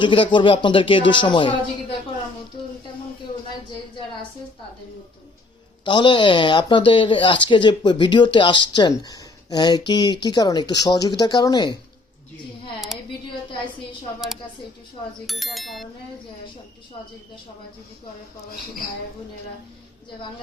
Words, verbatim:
সহযোগিতা করবে আপনাদেরকে এই দুঃসময়ে? সহযোগিতা করার মতো তেমন কেউ নাই, যে যারা আছে তাদের মতো। তাহলে আপনাদের আজকে যে ভিডিওতে আসছেন কি কি কারণে? একটু সহযোগিতার কারণে? হ্যাঁ, এই ভিডিওতে আইছি সবার কাছে একটু সহযোগিতার কারণে, যে একটু সহযোগিতা সবাই যদি করে প্রবাসী ভাই বোনেরা, যে বাংলা